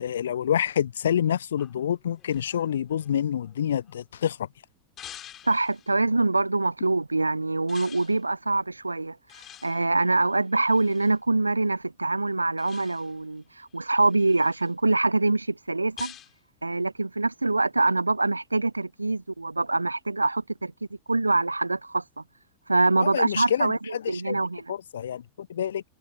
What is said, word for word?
آه، لو الواحد سلم نفسه للضغوط ممكن الشغل يبوظ منه والدنيا ت- تخرب يعني. صح، التوازن برضو مطلوب يعني، و- وبيبقى صعب شوية. آه، أنا أوقات بحاول إن أنا أكون مرنة في التعامل مع العملاء وال- وصحابي عشان كل حاجة تمشي بسلاسة. آه، لكن في نفس الوقت أنا ببقى محتاجة تركيز، وببقى محتاجة أحط تركيزي كله على حاجات خاصة، فما اه، ما ببقاش عارفة المشكله ان أوازن محدش بين هنا هيديكي وهنا. فرصه، يعني خدي بالك.